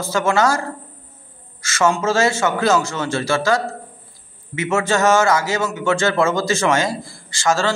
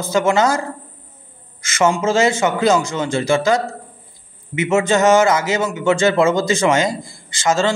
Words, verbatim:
ব্যবস্থাপনার সম্প্রদায়ের সক্রিয় অংশগ্রহণ জড়িত, অর্থাৎ বিপর্যয় হওয়ার আগে এবং বিপর্যয়ের পরবর্তী সময়ে সাধারণ